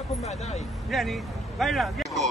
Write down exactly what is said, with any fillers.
يعني